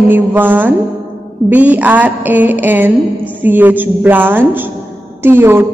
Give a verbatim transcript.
anyone, B R A N C H branch, T O